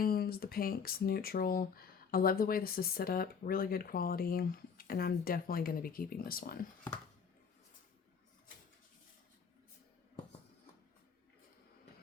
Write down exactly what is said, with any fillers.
the pinks, neutral. I love the way this is set up, really good quality, and I'm definitely going to be keeping this one.